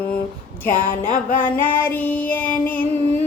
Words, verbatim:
ಧ್ಯಾನವನರಿಯನೆಂದು